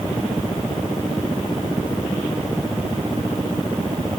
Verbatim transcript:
(no speech)